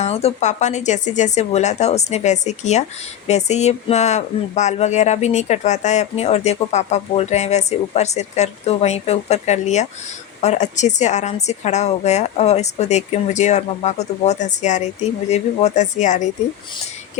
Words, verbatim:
तो पापा ने जैसे जैसे बोला था उसने वैसे किया। वैसे ये बाल वगैरह भी नहीं कटवाता है अपने। और देखो पापा बोल रहे हैं वैसे ऊपर सिर कर, तो वहीं पे ऊपर कर लिया और अच्छे से आराम से खड़ा हो गया। और इसको देख के मुझे और मम्मा को तो बहुत हंसी आ रही थी, मुझे भी बहुत हंसी आ रही थी।